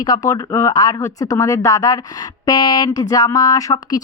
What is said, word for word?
কাপড় আর হচ্ছে তোমাদের দাদার প্যান্ট জামা সব কিছু